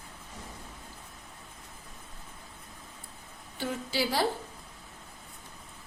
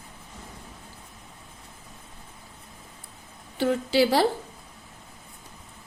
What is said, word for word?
truth table